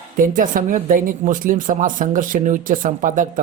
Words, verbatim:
त्यांच्या समवेत दैनिक मुस्लिम समाज संघर्ष न्यूजचे संपादक